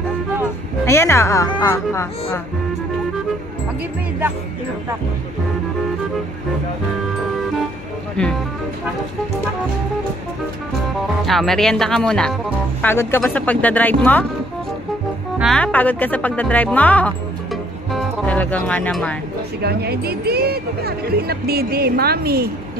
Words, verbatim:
Ayan, ah, ah, ah, ah, ah. Pag-give me duck, yung duck. Hmm. Ah, merienda ka muna. Pagod ka ba sa pagdadrive mo? Ha? Pagod ka sa pagdadrive mo? Talaga nga naman. Sigaw niya, Didi, clean up Didi, Mami.